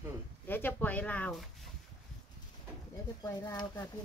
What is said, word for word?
เดี๋ยวจะปล่อยลาวเดี๋ยวจะปล่อยลาวค่ะพี่